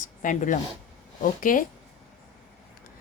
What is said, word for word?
pendulum. Okay.